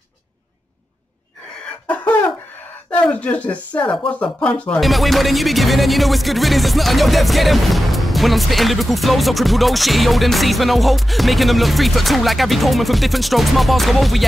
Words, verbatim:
That was just his setup. What's the punchline? Way more than you be giving, and you know it's good riddance. It's not on your devs, get him. When I'm spitting lyrical flows, I'll cripple those shitty old M Cs with no hope, making them look three foot two like Gary Coleman from different strokes. My bars go over your